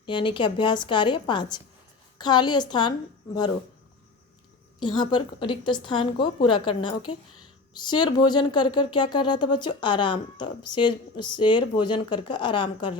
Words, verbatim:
यानी कि अभ्यास कार्य पाँच, खाली स्थान भरो। यहाँ पर रिक्त स्थान को पूरा करना है। ओके, शेर भोजन कर कर क्या कर रहा था बच्चों? आराम। तो शेर शेर भोजन कर कर आराम कर रहा